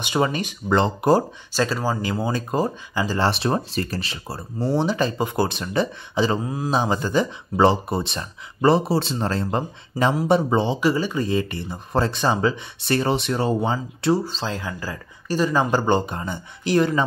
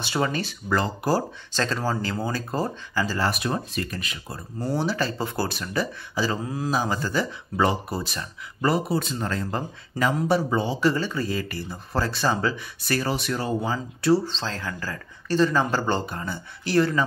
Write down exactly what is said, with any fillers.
First one is block code, second one mnemonic code, and the last one sequential code. മൂന്ന് type of codes ഉണ്ട്. അതിൽ ഒന്നാമത്തേത് block codes ആണ്. Block codes എന്ന് പറയുമ്പോൾ number ബ്ലോക്കുകൾ ക്രിയേറ്റ് ചെയ്യുന്നു. For example zero zero one two five hundred ഇതൊരു നമ്പർ ബ്ലോക്കാണ്. ഈ ഒരു